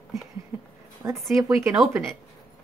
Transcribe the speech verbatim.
Let's see if we can open it.